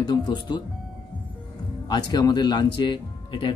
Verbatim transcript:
একদম প্রস্তুত। আজকে আমাদের লাঞ্চে এটা